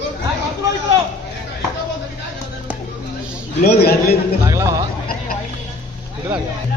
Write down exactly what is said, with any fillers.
Glove घातले लागला हा.